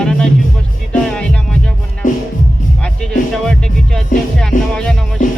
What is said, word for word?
उपस्थित आहे आईला माझ्या पण आजचे जनता वार्ताकीचे अध्यक्ष अण्णा माझा नमस्कार.